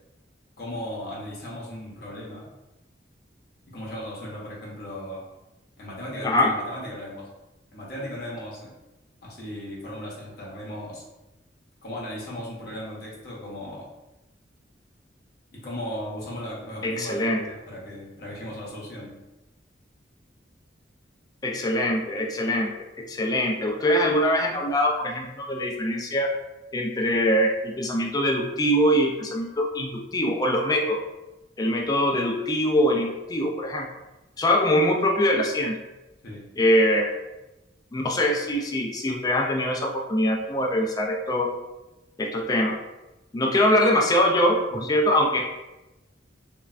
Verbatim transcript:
cómo analizamos un problema y cómo llegamos a resolverlo. Por ejemplo, en matemáticas, en Ajá. matemáticas lo vemos. En matemáticas no vemos así fórmulas exactas, vemos cómo analizamos un problema de texto cómo, y cómo usamos la, los algoritmos Excelente, para que, para que lleguemos a la solución. excelente, excelente, excelente. ¿Ustedes alguna vez han hablado, por ejemplo, de la diferencia entre el pensamiento deductivo y el pensamiento inductivo, o los métodos? El método deductivo o el inductivo, por ejemplo. Eso es algo muy, muy propio de la ciencia. Sí. Eh, no sé si, si, si ustedes han tenido esa oportunidad como de revisar esto, estos temas. No quiero hablar demasiado yo, por cierto, aunque